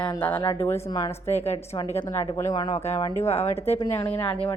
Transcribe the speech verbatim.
എന്താ നല്ല അടിപൊളി സിനിമയാണ്. സ്പ്രേ ഒക്കെ അടിച്ച് വണ്ടിക്കകത്ത് അടിപൊളി വേണം ഒക്കെ. വണ്ടി എടുത്തേ പിന്നെ ഞങ്ങളിങ്ങനെ ആദ്യമായിട്ട്